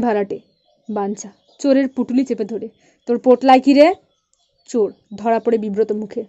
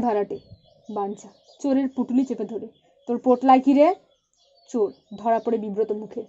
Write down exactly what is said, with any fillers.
ভাড়াটে বাঞ্ছা চোরের পুটুলি চেপে ধরে। তোর পোটলায় কি রে? চোর ধরা পড়ে বিব্রত মুখে।